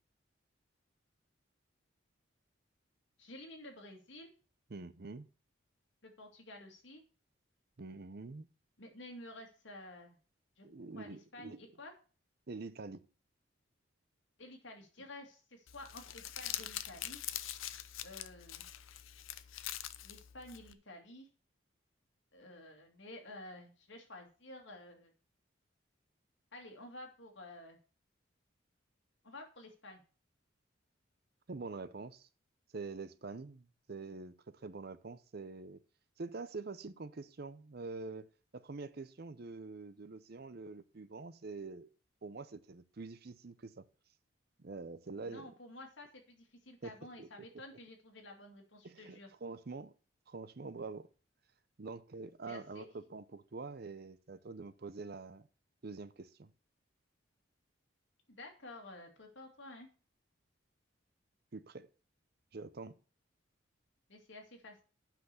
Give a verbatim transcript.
J'élimine le Brésil, Mhm. le Portugal aussi. Mhm. Maintenant, il me reste euh, je- quoi, L- l'Espagne et l- quoi? Et l'Italie. Et l'Italie. Je dirais c'est soit entre l'Espagne et l'Italie. Euh, L'Espagne et l'Italie. Euh, mais euh, je vais choisir. euh, allez, on va pour, euh, on va pour l'Espagne. Très bonne réponse. C'est l'Espagne. C'est très très bonne réponse. C'est C'était assez facile comme question. Euh, la première question de, de l'océan le, le plus grand, c'est pour moi c'était plus difficile que ça. Euh, celle-là, Non, pour moi, ça, c'est plus difficile qu'avant et ça m'étonne que j'ai trouvé la bonne réponse, je te jure. franchement, franchement, bravo. Donc euh, un, un autre Merci. point pour toi et c'est à toi de me poser la deuxième question. D'accord, euh, prépare-toi, hein. Je suis prêt. J'attends. Mais c'est assez facile.